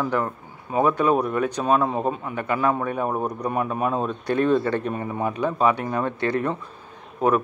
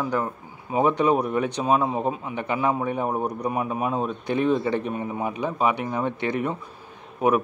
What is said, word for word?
அந்த முகத்தில் ஒரு வெளிச்சமான முகம், அந்த கண்ணாமொழியில் அவ்வளோ ஒரு பிரம்மாண்டமான ஒரு தெளிவு கிடைக்கும். இந்த மாட்டில் பார்த்தீங்கன்னாவே தெரியும். ஒரு